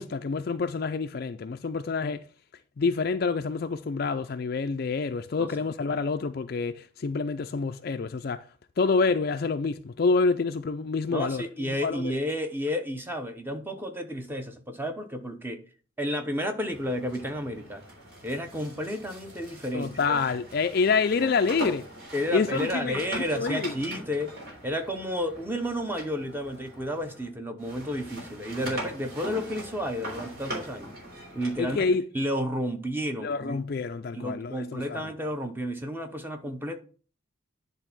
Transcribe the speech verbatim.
que muestra un personaje diferente, muestra un personaje diferente a lo que estamos acostumbrados a nivel de héroes. Todos queremos salvar al otro porque simplemente somos héroes. O sea, todo héroe hace lo mismo. Todo héroe tiene su mismo no, valor. Sí, y, es, y, es, y, es, y sabe, y da un poco de tristeza. ¿Sabe por qué? Porque en la primera película de Capitán América era completamente diferente. Total. Era, él era el alegre. Él era, él era alegre, hacía chistes. Era como un hermano mayor, literalmente, que cuidaba a Steve en los momentos difíciles. Y de repente, después de lo que hizo Iron durante tantos años, literalmente lo rompieron. Lo rompieron, tal cual. Lo completamente lo rompieron. Hicieron una persona completa.